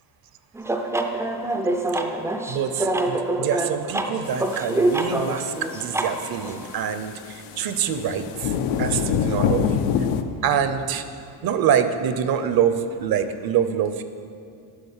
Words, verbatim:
But there are some people that can really mask this their feeling and treat you right and still do not love you. And not like they do not love, like love, love you.